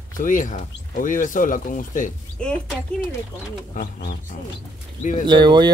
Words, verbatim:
¿Su hija? ¿O vive sola con usted? Este, aquí vive conmigo. Ajá, ajá. Sí. ¿Vive Le sola? Voy a